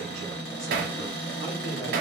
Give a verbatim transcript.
Esatto. Anche